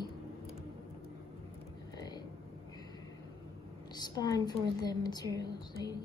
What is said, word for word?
Spine for the materials they